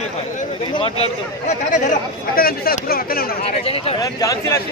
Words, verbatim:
మాట్లాడుతున్నాం.